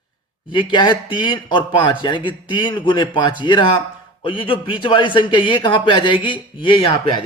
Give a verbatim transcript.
ये क्या है, तीन और पांच, यानी कि तीन गुने पांच ये रहा, और ये जो बीच वाली संख्या ये कहां पे आ जाएगी, ये यहां पे आ जाएगी।